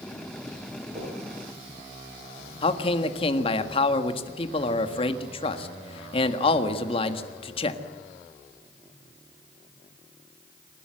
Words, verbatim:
How came the king by a power which the people are afraid to trust and always obliged to check?